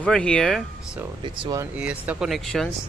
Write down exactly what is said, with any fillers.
Over here, so this one is the connections.